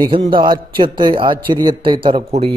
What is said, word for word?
மிகுந்த ஆச்சரியத்தை ஆச்சரியத்தை தரக்கூடிய